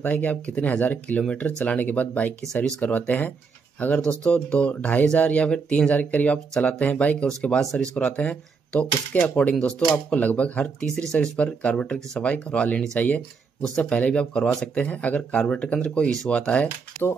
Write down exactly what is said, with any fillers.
है कि आप कितने हज़ार किलोमीटर चलाने के बाद बाइक की सर्विस करवाते हैं। अगर दोस्तों दो ढाई हज़ार या फिर तीन हज़ार के करीब आप चलाते हैं बाइक और उसके बाद सर्विस करवाते हैं तो उसके अकॉर्डिंग दोस्तों आपको लगभग हर तीसरी सर्विस पर कार्बोरेटर की सफाई करवा लेनी चाहिए। उससे पहले भी आप करवा सकते हैं। अगर कार्बोरेटर के अंदर कोई इशू आता है तो